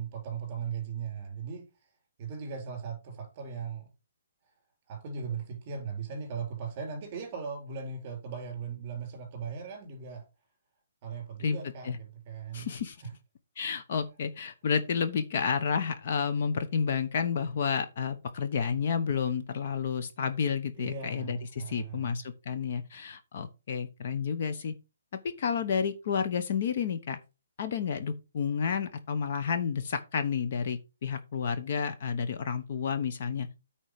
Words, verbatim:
potong-potongan gajinya. Jadi itu juga salah satu faktor yang aku juga berpikir, nah bisa nih kalau aku paksain nanti kayaknya kalau bulan ini ke kebayar, bulan bulan besok nggak kebayar kan juga repot juga Ribet Kak, ya? gitu kan. Oke, berarti lebih ke arah, eee, mempertimbangkan bahwa, eee, pekerjaannya belum terlalu stabil gitu ya, Iya, Kak, ya, dari sisi heeh. pemasukannya. Oke, keren juga sih. Tapi kalau dari keluarga sendiri nih, Kak, ada nggak dukungan atau malahan desakan nih dari pihak keluarga, eee, dari orang tua misalnya?